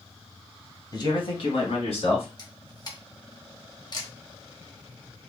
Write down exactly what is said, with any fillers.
Did you ever think you might run yourself?